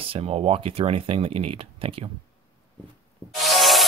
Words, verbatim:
and we'll walk you through anything that you need. Thank you.